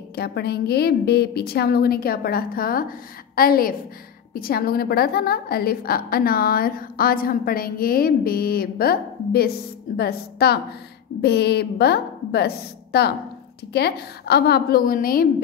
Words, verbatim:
क्या पढ़ेंगे? बे। पीछे हम लोगों ने क्या पढ़ा था? अलिफ। पीछे हम लोगों ने पढ़ा था ना अलिफ अनार। आज हम पढ़ेंगे बेब बिस बस्ता, बेब बस्ता। ठीक है, अब आप लोगों ने